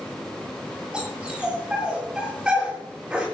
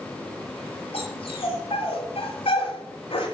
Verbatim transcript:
(no speech)